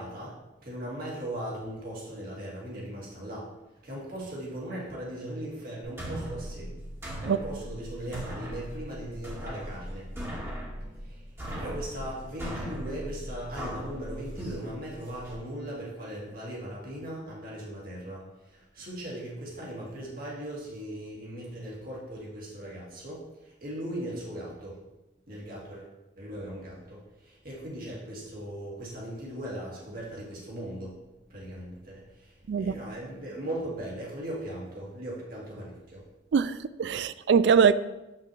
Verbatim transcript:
che non ha mai trovato un posto nella terra, quindi è rimasta là, che è un posto tipo, non è il paradiso nell'inferno, è un posto a sé, è un posto dove sono le anime prima di diventare carne. Però questa ventidue, questa anima numero ventidue non ha mai trovato nulla per quale valeva la pena andare sulla terra. Succede che quest'anima per sbaglio si immette nel corpo di questo ragazzo e lui nel suo gatto, nel gatto, perché lui aveva un gatto. E quindi c'è questo, questa ventidue, la scoperta di questo mondo, praticamente. Era, è, è molto bella, ecco, lì ho pianto, lì ho pianto parecchio. Anche a me.